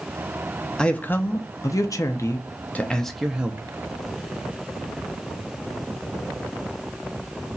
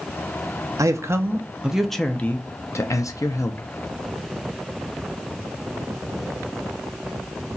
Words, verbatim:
I have come of your charity to ask your help.